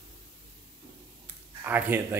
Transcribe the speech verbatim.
I can't think.